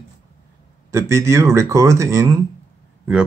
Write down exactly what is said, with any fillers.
The video recorded in